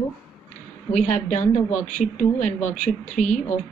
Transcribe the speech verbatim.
We have done the worksheet two and worksheet three of